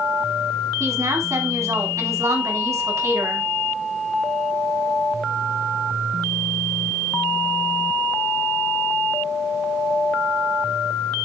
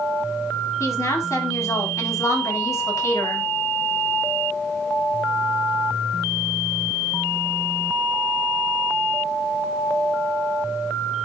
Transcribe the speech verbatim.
He is now seven years old and has long been a useful caterer.